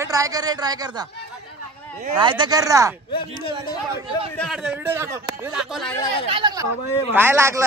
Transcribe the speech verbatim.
try कर रे try करता ट्राय तर कर ना काय लागला